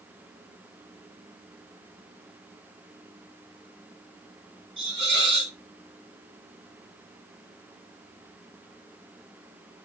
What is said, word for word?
(no speech)